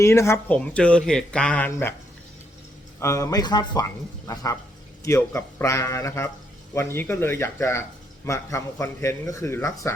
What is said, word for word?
นี้นะครับผมเจอเหตุการณ์แบบเอ่อไม่คาดฝันนะครับเกี่ยวกับปลานะครับวันนี้ก็เลยอยากจะมาทำคอนเทนต์ก็คือรักษา